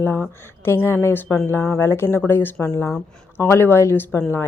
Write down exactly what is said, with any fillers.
தேங்காய் எண்ணெய் யூஸ் பண்ணலாம், விளக்கெண்ணெய் கூட யூஸ் பண்ணலாம், ஆலிவ் ஆயில் யூஸ் பண்ணலாம்.